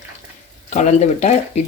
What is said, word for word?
கலந்து விட்டால்